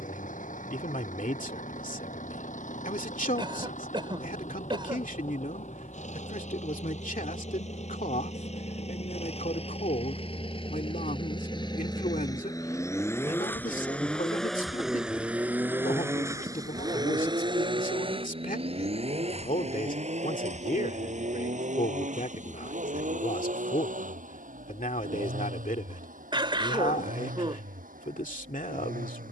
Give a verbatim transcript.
Even my maidservant is sick of me. I was at Schultz's. I had a complication, you know. At first it was my chest and cough, and then I caught a cold, my lungs, influenza, and all of a sudden quite unexpectedly. Oh, most of all, was it so unexpected? Old days, once a year at any rate, folk would recognize that he was a fool. But nowadays, not a bit of it. Why? For the smell is